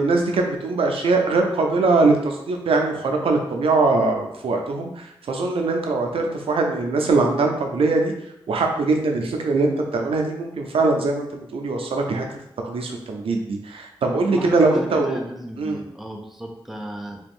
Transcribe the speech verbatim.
الناس دي كانت بتقوم بأشياء غير قابلة للتصديق يعني وخارقة للطبيعة في وقتهم. فأظن إن أنت لو اعترت في واحد من الناس اللي عندها القابلية دي وحب جدا الفكرة اللي أنت بتعملها دي، ممكن فعلا زي ما أنت بتقول يوصلك لحتة التقديس والتمجيد دي. طب قول لي كده، لو بالضبط، أنت كده و... لازم مم. يكون آه بالضبط.